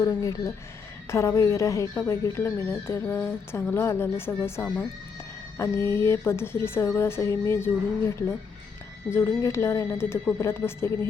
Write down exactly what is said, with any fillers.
करून घेतलं. खराब वगैरे आहे का बघितलं मी ना, तर चांगलं आलेलं सगळं सामान. आणि हे पद्धतशीर सगळं असं हे मी जोडून घेतलं. जोडून घेतल्यावर आहे ना, तिथं कोपऱ्यात बसते की नाही